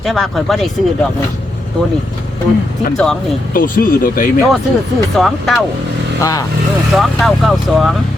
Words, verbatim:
แต่ว่าข่อยบ่ได้ซื้อดอกนี่ตัวนี้ตัวสิบสองนี่ตัวซื้อตัวไหนแม่ตัวซื้อซื้อสองเก้าอ่าเออสองเก้าเก้าสอง